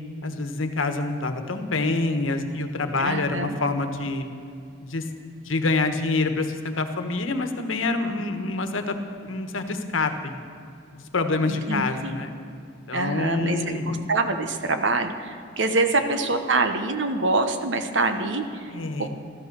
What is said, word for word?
às vezes em casa não estava tão bem, e as e o trabalho era uma Caramba. forma de de s de ganhar dinheiro para sustentar a família, mas também era um uma certa um certo escape dos problemas de casa, Entendi. né. Aham, mas você Então gostava desse trabalho? Porque às vezes a pessoa tá ali, não gosta, mas tá ali, po É.